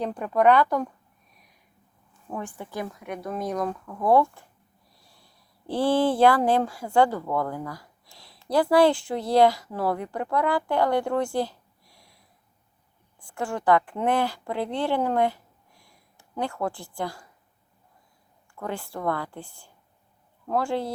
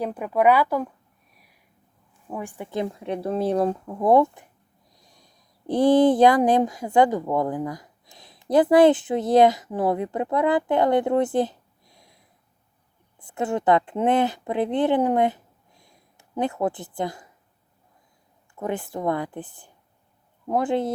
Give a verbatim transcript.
таким препаратом. Ось таким Редомілом Голд. І я ним задоволена. Я знаю, що є нові препарати, але, друзі, скажу так, не перевіреними не хочеться користуватись. Може, є